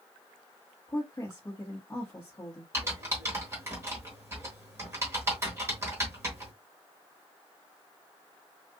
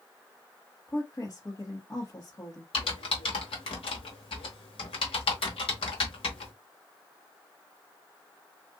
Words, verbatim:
Poor Chris will get an awful scolding.